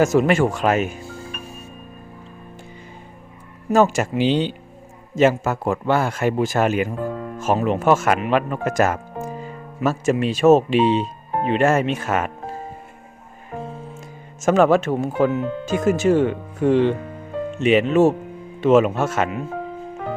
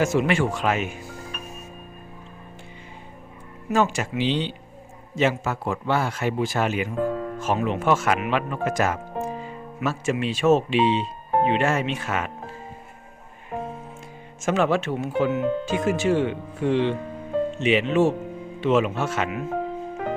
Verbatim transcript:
กระสุนไม่ถูกใครนอกจากนี้ยังปรากฏว่าใครบูชาเหรียญของหลวงพ่อขันวัดนกกระจาบมักจะมีโชคดีอยู่ได้มิขาดสำหรับวัตถุมงคลที่ขึ้นชื่อคือเหรียญรูปตัวหลวงพ่อขัน